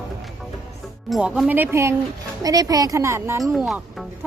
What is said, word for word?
หมวกก็ไม่ได้แพงไม่ได้แพงขนาดนั้นหมวก